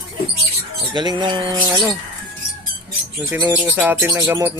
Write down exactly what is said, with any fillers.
Ang galing nung ano, yung tinuro sa atin ng gamot